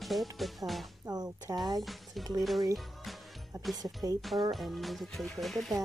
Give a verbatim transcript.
kit with a, a little tag. It's glittery, a piece of paper and music paper at the back.